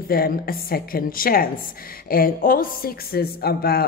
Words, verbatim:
them a second chance. And all sixes are about